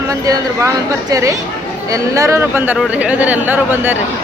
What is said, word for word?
ಮಂದಿ ಅಂದ್ರೆ ಭಾಳ ಮೆಂಬರ್ ರೀ ಎಲ್ಲರೂ ಬಂದಾರ ನೋಡ್ರಿ ಹೇಳಿದ್ರೆ ಎಲ್ಲರೂ ಬಂದಾರ್ರಿ